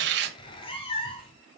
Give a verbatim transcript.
(no speech)